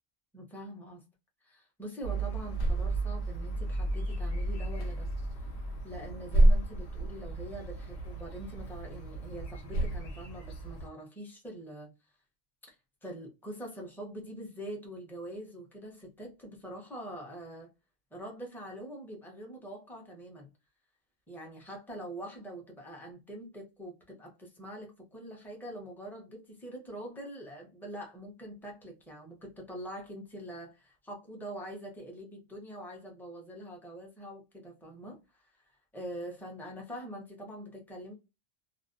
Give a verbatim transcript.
فاهمة قصدك. بصي، هو طبعا قرار صعب ان انت تحددي تعملي ده ولا ده، لان زي ما انت بتقولي لو هي بتحبه وبعدين انت ما تعرفي، يعني هي صاحبتك انا فاهمة، بس ما تعرفيش في ال في القصص الحب دي بالذات والجواز وكده، الستات بصراحة آه، رد فعلهم بيبقى غير متوقع تماما. يعني حتى لو واحدة وتبقى انتمتك وبتبقى بتسمع لك في كل حاجة، لمجرد جبتي سيرة راجل آه، لا ممكن تاكلك، يعني ممكن تطلعك انت اللي حقودة وعايزة تقلبي الدنيا وعايزة تبوظي لها جوازها وكده، فاهمة؟ آه، فانا انا فاهمة انت طبعا بتتكلمي.